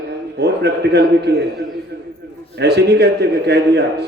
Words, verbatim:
और प्रैक्टिकल भी किए। ऐसे नहीं कहते कि कह दिया